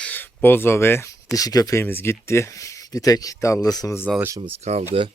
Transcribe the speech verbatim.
Bozo ve dişi köpeğimiz gitti. Bir tek Dallas'ımız, dalışımız kaldı.